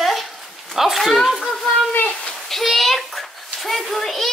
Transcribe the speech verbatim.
Aftur?